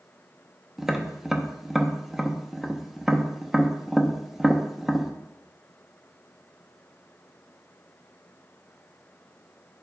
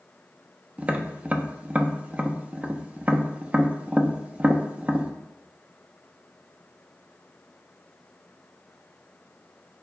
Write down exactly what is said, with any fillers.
(no speech)